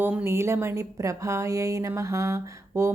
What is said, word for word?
ఓం నీలమణి ప్రభాయై నమః. ఓం